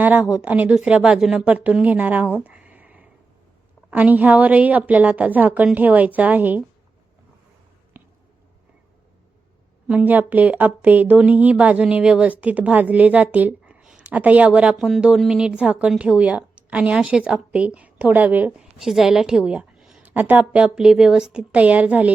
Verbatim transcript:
आहोत आणि दुसऱ्या बाजूने परतून घेणार आहोत आणि ह्यावरही आपल्याला आता झाकण ठेवायचं आहे, म्हणजे आपले आप्पे दोन्ही बाजूने व्यवस्थित भाजले जातील। आता यावर आपण दोन मिनिट झाकण ठेवूया आणि असेच आप्पे थोडा वेळ शिजायला ठेवूया। आता आप्पे आपले व्यवस्थित तयार झाले